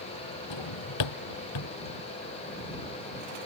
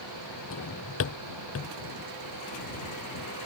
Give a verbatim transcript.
(no speech)